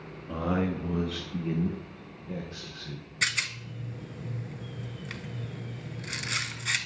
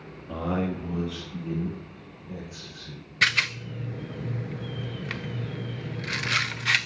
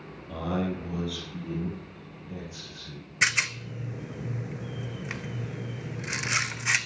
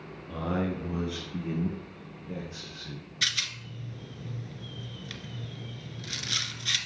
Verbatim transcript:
I was in ecstasy.